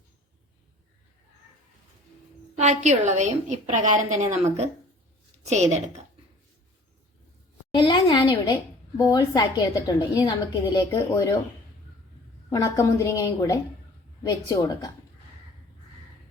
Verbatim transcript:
ബാക്കിയുള്ളവയും ഇപ്രകാരം തന്നെ നമുക്ക് ചെയ്തെടുക്കാം. എല്ലാം ഞാനിവിടെ ബോൾസ് ആക്കി എടുത്തിട്ടുണ്ട്. ഇനി നമുക്കിതിലേക്ക് ഓരോ ഉണക്കമുന്തിരിങ്ങയും കൂടെ വെച്ച് കൊടുക്കാം.